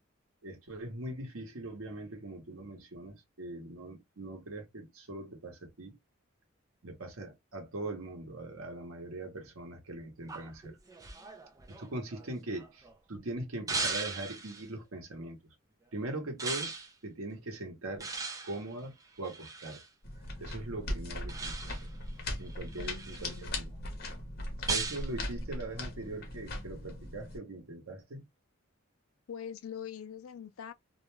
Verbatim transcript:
Esto es muy difícil, obviamente, como tú lo mencionas, que no, no creas que solo te pasa a ti, le pasa a todo el mundo, a, a la mayoría de personas que lo intentan hacer. Esto consiste en que tú tienes que empezar a dejar ir los pensamientos. Primero que todo, te tienes que sentar cómoda o acostar. Eso es lo primero que tienes que hacer en cualquier, en cualquier momento. ¿Eso lo hiciste la vez anterior que, que lo practicaste o que intentaste? Pues lo hice sentada,